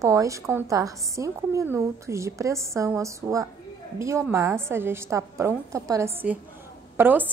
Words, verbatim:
Após contar cinco minutos de pressão, a sua biomassa já está pronta para ser processada.